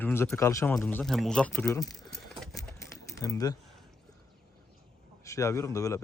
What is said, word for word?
Birbirimize pek alışamadığımızdan hem uzak duruyorum hem de şey yapıyorum da böyle